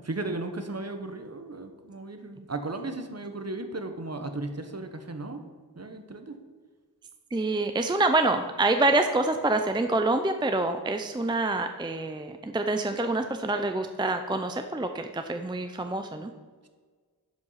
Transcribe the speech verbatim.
Fíjate que nunca se me había ocurrido eh, como ir. A Colombia sí se me había ocurrido ir, pero como a turistear sobre café, no. Mira que entrete. Sí, es una, bueno, hay varias cosas para hacer en Colombia, pero es una eh, entretención que a algunas personas les gusta conocer, por lo que el café es muy famoso, ¿no?